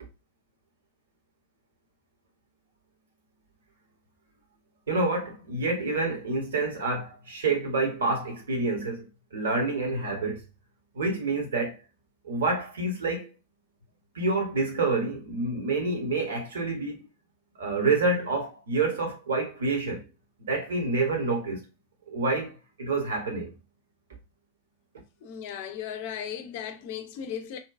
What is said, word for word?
You know what? Yet, even instances are shaped by past experiences, learning, and habits, which means that what feels like pure discovery many may actually be a result of years of quiet creation that we never noticed why it was happening. Yeah, you are right. That makes me reflect.